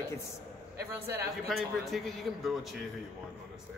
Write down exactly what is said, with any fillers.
It's, Everyone said if you pay for a ticket, you can build a chair who you want, honestly.